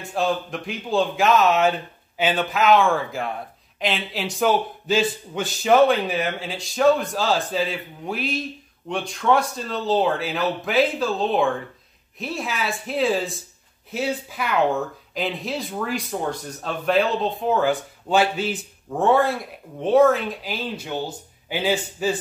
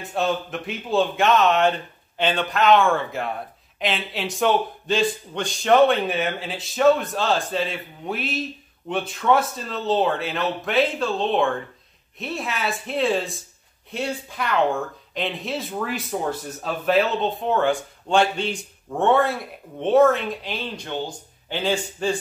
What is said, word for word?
of the people of God and the power of God. And, and so this was showing them, and it shows us that if we will trust in the Lord and obey the Lord, He has His, His power and His resources available for us, like these roaring, warring angels and this, this